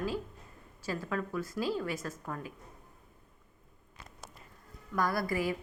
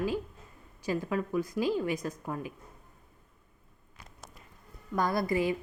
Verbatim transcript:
చింతపండు పులుసుని వేసేసుకోండి. బాగా గ్రేవీ